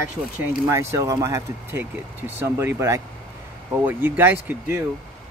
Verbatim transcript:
Actual change myself, I'm gonna have to take it to somebody, but I but what you guys could do